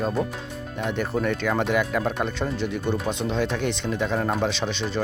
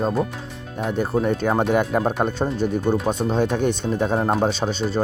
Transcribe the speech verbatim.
যাব। দেখুন এটি আমাদের এক নাম্বার কালেকশন। যদি গরু পছন্দ হয়ে থাকে স্ক্রিনে দেখানো নাম্বারে সরাসরি